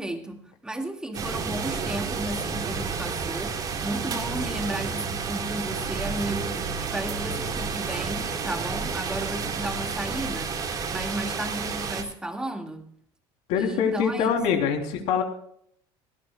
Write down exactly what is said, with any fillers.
jeito. Mas enfim, foram bons tempos nesse que a gente passou. Muito bom relembrar disso com você, amigo. Espero que você fique bem, tá bom? Agora eu vou te dar uma saída, mas mais tarde a gente vai se falando. Perfeito, então, é então, isso. amiga. A gente se fala.